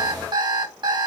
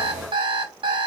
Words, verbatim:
(no speech)